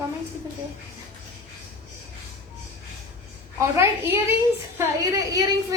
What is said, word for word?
Comments कितने? All right, earrings. Earrings.